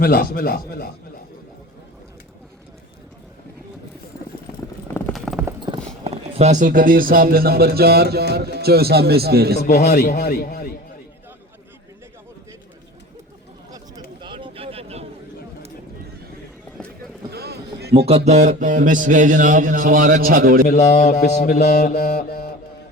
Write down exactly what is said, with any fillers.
Bismillah. Bismillah. Faisal Qadeer साहब ने number चार चौबीस साहब मिस गए बुहारी मुकद्दर मिस गए जनाब सवार अच्छा दौड़ बिस्मिल्लाह बिस्मिल्लाह